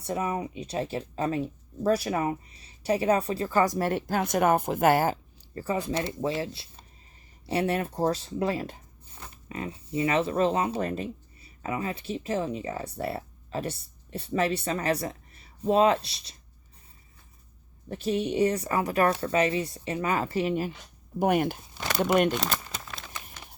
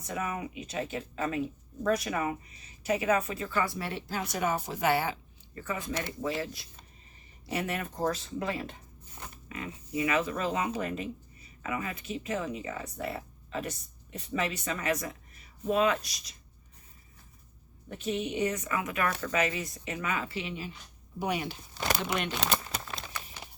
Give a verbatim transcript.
it on, you take it, I mean, brush it on, take it off with your cosmetic, pounce it off with that, your cosmetic wedge, and then, of course, blend. And you know the rule on blending. I don't have to keep telling you guys that. I just, if maybe some hasn't watched, the key is on the darker babies, in my opinion, blend, the blending.